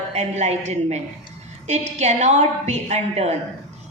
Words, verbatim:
enlightenment. It cannot be undone.